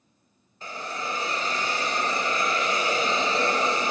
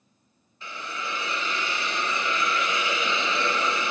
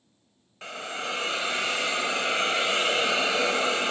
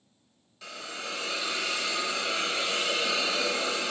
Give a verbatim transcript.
(no speech)